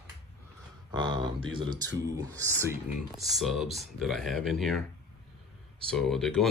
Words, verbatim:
Um, these are the two Satan subs that I have in here. So they're going